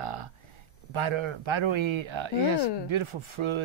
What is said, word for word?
Uh, baru, baru, uh, mm. it has beautiful fruit.